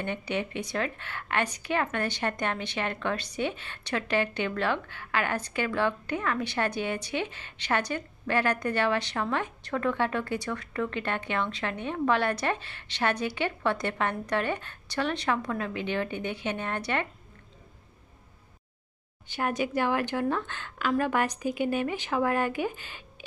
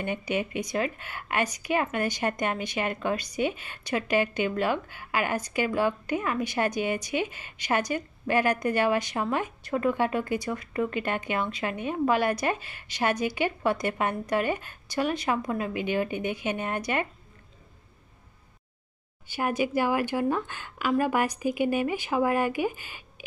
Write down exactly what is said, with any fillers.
একটি এপিসোড। আজকে আপনাদের সাথে আমি শেয়ার করছি ছোট্ট একটি ব্লগ। আর আজকের ব্লগটি আমি সাজিয়েছি সাজেক বেড়াতে যাওয়ার সময় ছোটোখাটো কিছু টুকিটাকি অংশ নিয়ে, বলা যায় সাজেকের পথে প্রান্তরে। চলুন সম্পূর্ণ ভিডিওটি দেখে নেওয়া যাক। সাজেক যাওয়ার জন্য আমরা বাস থেকে নেমে সবার আগে